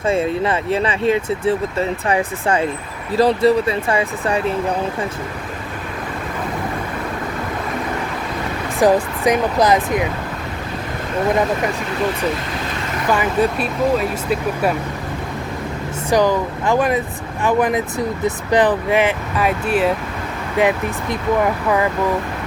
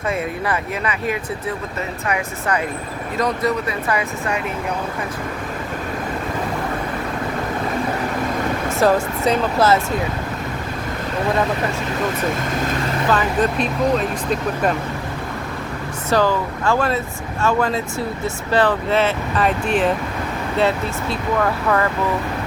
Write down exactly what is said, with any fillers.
You're not, you're not here to deal with the entire society. You don't deal with the entire society in your own country. So the same applies here, or whatever country you go to. Find good people and you stick with them. So I wanted, I wanted to dispel that idea that these people are horrible